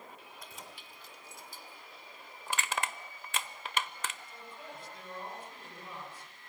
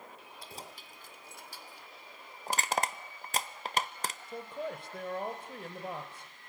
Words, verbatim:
So, of course, they were all three in the box.